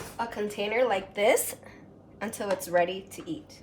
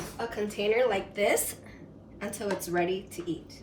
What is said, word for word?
a container like this until it's ready to eat.